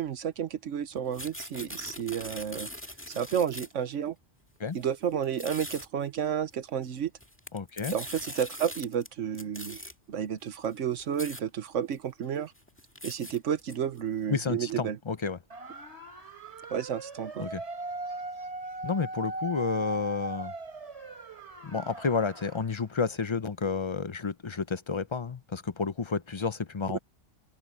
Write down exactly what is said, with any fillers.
Une cinquième catégorie sur Warzone, c'est c'est euh, c'est un peu un, gé- un géant. Ok. Il doit faire dans les un mètre quatre-vingt-quinze, quatre-vingt-dix-huit. Ok. Et en fait, si t'attrapes, il va te, bah, il va te frapper au sol, il va te frapper contre le mur. Et c'est tes potes qui doivent le, Oui, c'est un lui mettre des titan. balles. Ok, ouais. Ouais, c'est un titan, quoi. Ok. Non, mais pour le coup, euh, bon, après, voilà, tu sais, on n'y joue plus à ces jeux, donc euh, je le, je le testerai pas, hein, parce que pour le coup, faut être plusieurs, c'est plus marrant.